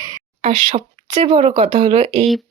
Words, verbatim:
আর সবচেয়ে বড় কথা হলো এই